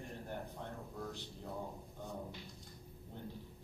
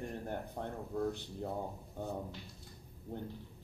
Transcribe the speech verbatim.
In that final verse, y'all, um, when